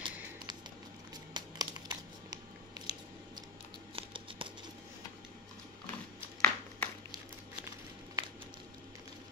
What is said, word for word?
(no speech)